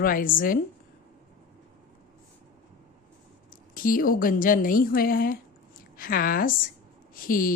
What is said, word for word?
Horizon ਕੀ ਉਹ ਗੰਜਾ ਨਹੀਂ ਹੋਇਆ ਹੈ। ਹੈਜ਼ ਹੀ